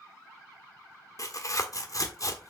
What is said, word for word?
(no speech)